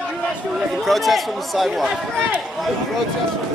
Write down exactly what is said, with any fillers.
Protest from the sidewalk. Protest from the